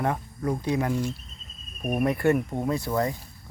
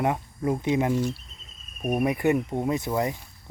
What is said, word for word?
เนาะลูกที่มันภูไม่ขึ้นภูไม่สวย